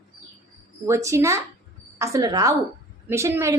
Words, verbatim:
వచ్చినా అసలు రావు. Machine made